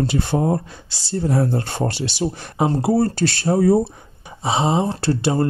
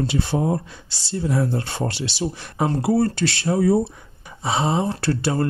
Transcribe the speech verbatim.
twenty-four seven hundred forty. So I'm going to show you how to download